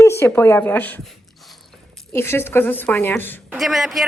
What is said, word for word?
I się pojawiasz. I wszystko zasłaniasz. Idziemy na pier...